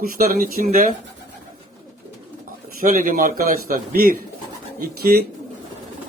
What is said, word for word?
Kuşların içinde şöyle diyeyim arkadaşlar, bir, iki,